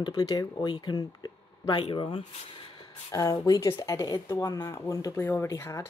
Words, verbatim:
do, or you can write your own. Uh, we just edited the one that one W already had.